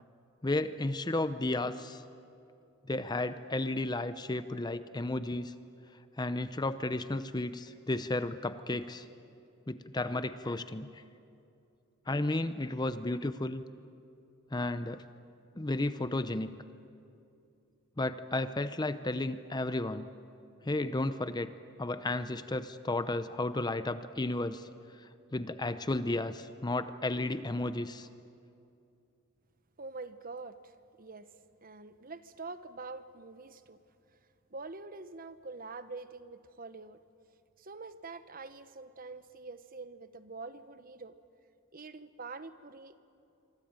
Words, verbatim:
where instead of diyas they had L E D lights shaped like emojis, and instead of traditional sweets, they served cupcakes with turmeric frosting. I mean, it was beautiful and very photogenic, but I felt like telling everyone, hey, don't forget, our ancestors taught us how to light up the universe with the actual diyas, not L E D emojis. Oh my god, yes. And let's talk about movies too. Bollywood is now collaborating with Hollywood. So much that I sometimes see a scene with a Bollywood hero eating pani puri